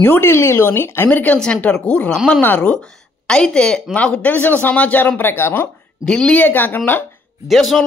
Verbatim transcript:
న్యూఢిల్లీలోని అమెరికన్ సెంటర్కు రమ్మన్నారు. అయితే నాకు తెలిసిన సమాచారం ప్రకారం ఢిల్లీయే కాకుండా దేశంలో